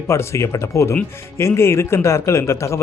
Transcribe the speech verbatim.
ஏற்பாடு செய்யப்பட்ட போதும் எங்கே இருக்கின்றார்கள் என்ற தகவல்